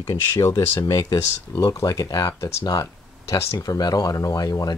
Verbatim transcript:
You can shield this and make this look like an app that's not testing for metal. I don't know why you want to